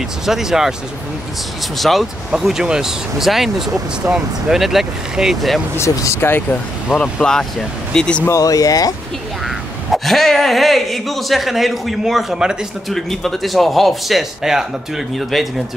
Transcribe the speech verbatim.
Er zat iets raars, dus iets, iets van zout. Maar goed jongens, we zijn dus op het strand. We hebben net lekker gegeten en moet je eens even kijken. Wat een plaatje. Dit is mooi hè? Ja. Hey, hey, hey! Ik wilde zeggen een hele goede morgen, maar dat is natuurlijk niet, want het is al half zes. Nou ja, natuurlijk niet, dat weten jullie natuurlijk.